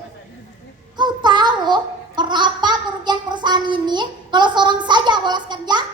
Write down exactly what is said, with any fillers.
Kau tahu berapa kerugian perusahaan ini kalau seorang saja bolos kerja?